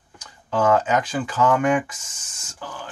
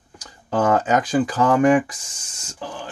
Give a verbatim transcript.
Uh, Action Comics. Uh,